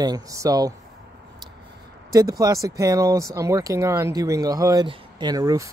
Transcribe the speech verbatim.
So, did the plastic panels. I'm working on doing a hood and a roof